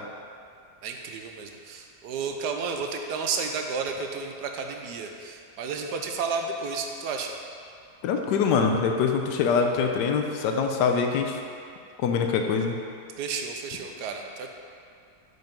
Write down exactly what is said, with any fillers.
É incrível mesmo. Ô, Cauã, eu vou ter que dar uma saída agora que eu tô indo pra academia. Mas a gente pode te falar depois, o que tu acha? Tranquilo, mano. Depois quando tu chegar lá no teu treino, só dá um salve aí que a gente combina qualquer coisa. Fechou, fechou, cara. Tchau.